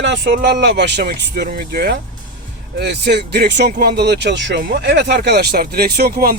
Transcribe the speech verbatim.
sorularla başlamak istiyorum videoya. Ee, direksiyon kumandaları çalışıyor mu? Evet arkadaşlar, direksiyon kumandaları